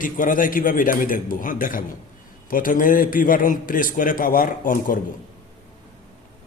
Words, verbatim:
ঠিক করা যায় কীভাবে এটা আমি দেখবো, হ্যাঁ দেখাবো। প্রথমে পি বাটন প্রেস করে পাওয়ার অন করব।